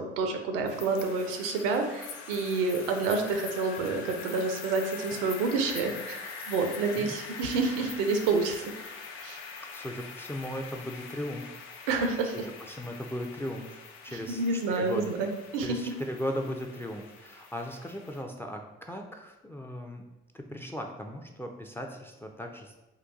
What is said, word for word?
тоже, куда я вкладываю всю себя, и однажды хотела бы как-то даже связать с этим свое будущее. Вот, надеюсь, надеюсь, получится. Судя по всему, это будет триумф. Судя по всему, это будет триумф. Через не знаю, года. не знаю. Через четыре года будет триумф. А расскажи, пожалуйста, а как э, ты пришла к тому, что писательство так же